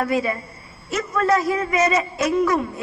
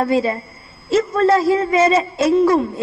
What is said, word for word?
தவிர இவ்வுலகில் வேற எங்கும்